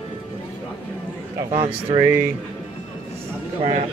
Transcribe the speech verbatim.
Advance three. Crap.